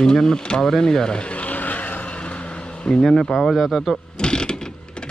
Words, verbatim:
Engine में power ही नहीं जा रहा है। इंजन में पावर जाता तो